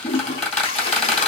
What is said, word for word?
(no speech)